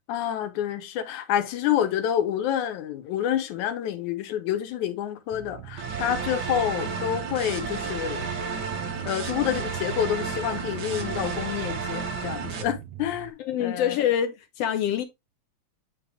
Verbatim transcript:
啊，对，是。哎，其实我觉得无论无论什么样的领域，就是尤其是理工科的，它最后都会就是，呃，最后的这个结果都是希望可以应用到工业界这样子。嗯，就对，是想盈利。